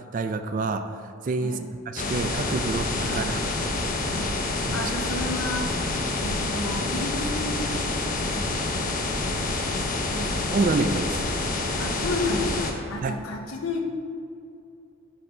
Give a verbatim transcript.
大学は全員参加して各ブロックから。あ、じゃあそれは、オンラインです。あ、そうなんですか。あ、はちねん